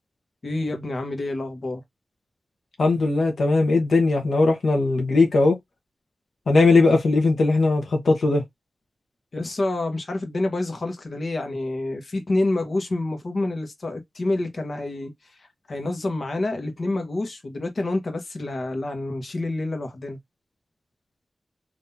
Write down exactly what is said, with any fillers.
ايه يا ابني، عامل ايه الاخبار؟ الحمد لله تمام. ايه الدنيا، احنا اهو رحنا الجريك اهو. هنعمل ايه بقى في الايفنت اللي احنا هنخطط له ده؟ لسه مش عارف الدنيا بايظه خالص كده ليه. يعني في اتنين مجوش من المفروض من الاست... التيم اللي كان هي... هينظم معانا. الاتنين مجوش، ودلوقتي انا وانت بس اللي, اللي هنشيل الليله لوحدنا.